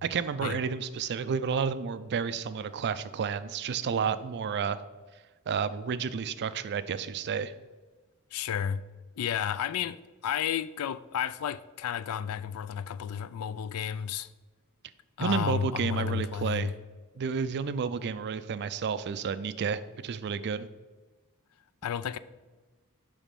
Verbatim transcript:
I can't remember any of them specifically, but a lot of them were very similar to Clash of Clans, just a lot more uh, uh, rigidly structured, I guess you'd say. Sure. Yeah, I mean, I go, I've like kind of gone back and forth on a couple different mobile games. The only um, mobile game I really play, the, the only mobile game I really play myself is uh, Nikke, which is really good. I don't think